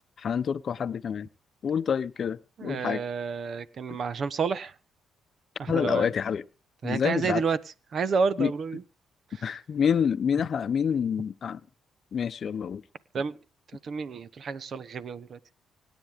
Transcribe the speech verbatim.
حنان ترك وحد كمان. قول طيب كده، قول حاجة. آه كان مع هشام صالح. أحلى احلى الأوقات. الأوقات يا حبيبي. طب انت ازاي عايز مش ايه عارف؟ دلوقتي؟ عايز ارضى يا مين برو. مين مين أحلى مين آه. ماشي يلا قول. فاهم؟ انت بتقول مين ايه؟ تقول حاجه السؤال غبي قوي دلوقتي.